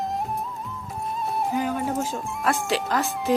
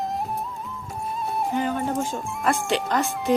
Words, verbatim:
হ্যাঁ ওখানটা বসো, আস্তে আস্তে।